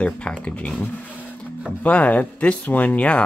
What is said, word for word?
their packaging. But this one, yeah,